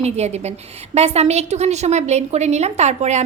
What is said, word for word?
দিয়ে দিবেন। ব্যাস আমি একটুখানি সময় ব্লেন্ড করে নিলাম, তারপরে